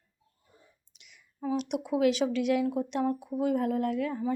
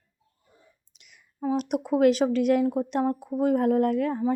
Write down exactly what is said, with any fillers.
আমার তো খুব এইসব ডিজাইন করতে আমার খুবই ভালো লাগে। আমার